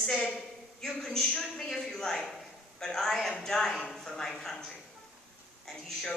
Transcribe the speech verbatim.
said, "You can shoot me if you like, but I am dying for my country." And he showed